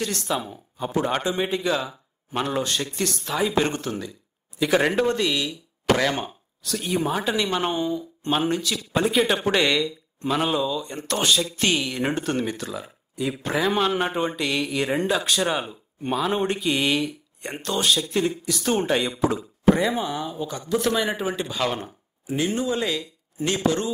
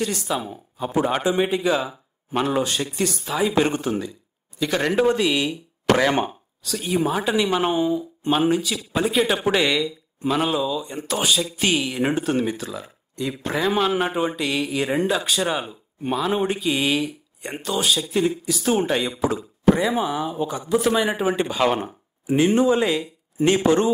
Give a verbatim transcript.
ఆచరిస్తామో అప్పుడు ఆటోమేటిక్గా మనలో శక్తి స్థాయి పెరుగుతుంది. ఇక రెండవది ప్రేమ. సో ఈ మాటని మనం మన నుంచి పలికేటప్పుడే మనలో ఎంతో శక్తి నిండుతుంది మిత్రులారా. ఈ ప్రేమ అన్నటువంటి ఈ రెండు అక్షరాలు మానవుడికి ఎంతో శక్తిని ఇస్తూ ఉంటాయి ఎప్పుడు. ప్రేమ ఒక అద్భుతమైనటువంటి భావన. నిన్ను వలె నీ పొరుగు